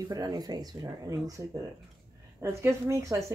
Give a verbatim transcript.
You put it on your face for sure, and you sleep with it. And it's good for me because I sleep